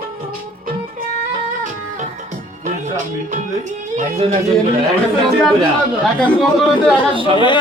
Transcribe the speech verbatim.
একজন একজন করে আকাশ করে আকাশ